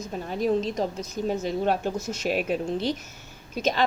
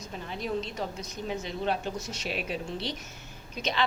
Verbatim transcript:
बना रही होंगी तो ऑब्वियसली मैं ज़रूर आप लोगों से शेयर करूँगी, क्योंकि आप